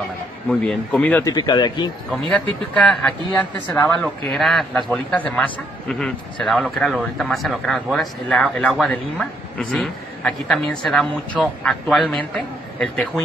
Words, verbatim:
Muy bien. ¿Comida típica de aquí? Comida típica, aquí antes se daba lo que eran las bolitas de masa. Uh-huh. Se daba lo que era la bolita de masa, lo que eran las bolas, el, el agua de lima. Uh-huh. ¿Sí? Aquí también se da mucho actualmente el tejuino.